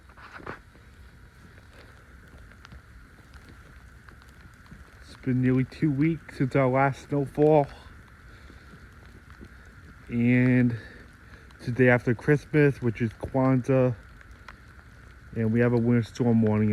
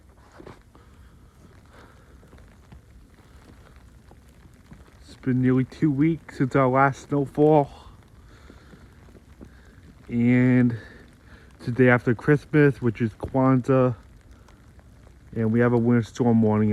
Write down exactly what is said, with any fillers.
It's been nearly two weeks since our last snowfall. And it's the day after Christmas, which is Kwanzaa. And we have a winter storm warning